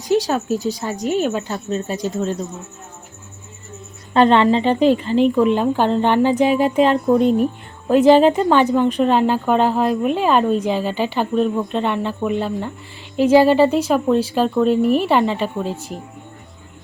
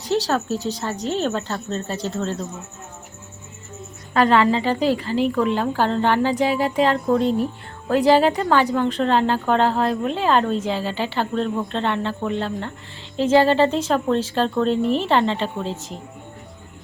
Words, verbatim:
সব কিছু সাজিয়ে এবার ঠাকুরের কাছে ধরে দেবো। আর রান্নাটা তো এখানেই করলাম, কারণ রান্নার জায়গাতে আর করিনি। ওই জায়গাতে মাছ মাংস রান্না করা হয় বলে আর ওই জায়গাটায় ঠাকুরের ভোগটা রান্না করলাম না। এই জায়গাটাতেই সব পরিষ্কার করে নিয়েই রান্নাটা করেছি।